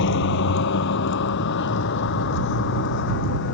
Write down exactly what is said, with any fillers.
(no speech)